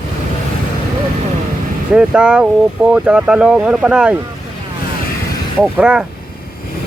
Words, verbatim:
Sitaw, upo, tsaka talong. Ano pa, Nay? Okra.